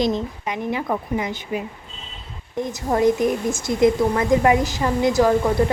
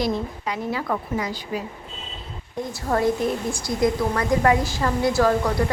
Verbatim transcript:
জানি না কখন আসবে। এই ঝড়েতে বৃষ্টিতে তোমাদের বাড়ির সামনে জল কতটা